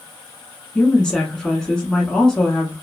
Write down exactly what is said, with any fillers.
Human sacrifices might also have